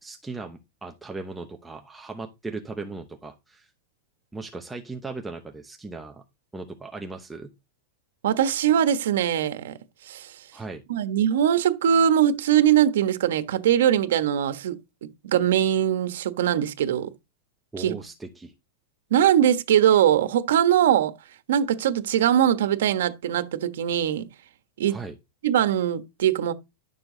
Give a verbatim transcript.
きなあ食べ物とか、ハマってる食べ物とか、もしくは最近食べた中で好きなものとかあります？私はですね、はい。まあ、日本食も普通になんて言うんですかね、家庭料理みたいなのはす、がメイン食なんですけど、基本おお、素敵。なんですけど、他のなんかちょっと違うもの食べたいなってなった時に、一はい。番っていうかもう、